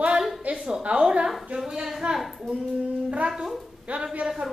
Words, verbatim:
Igual, eso, ahora yo os voy a dejar un rato, yo ahora os voy a dejar un